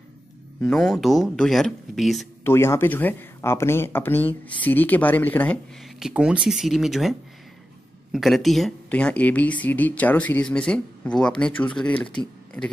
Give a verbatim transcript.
नौ दो दो हजार बीस। तो यहाँ पे जो है आपने अपनी सीरी के बारे में लिखना है कि कौन सी सीरी में जो है गलती है। तो यहाँ ए बी सी डी चारों सीरीज में से वो आपने चूज करके लिखती